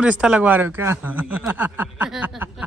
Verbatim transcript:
रिश्ता लगवा रहे हो क्या?